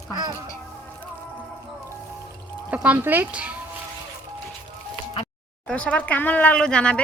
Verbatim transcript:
Complete. তো complete. তো সবার কেমন লাগলো জানাবে।